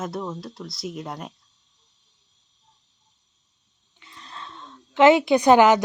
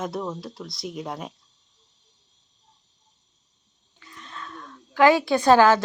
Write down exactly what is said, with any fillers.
ಅದು ಒಂದು ತುಳಸಿ ಗಿಡನೇ. ಕೈ ಕೆಸರಾದ